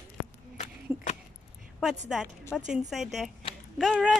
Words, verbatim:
What's that? What's inside there? Go run!